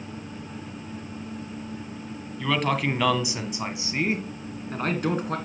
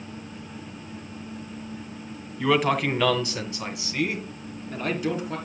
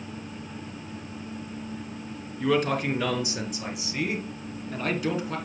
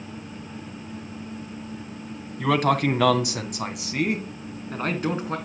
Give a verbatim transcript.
You are talking nonsense, I see, and I don't quite...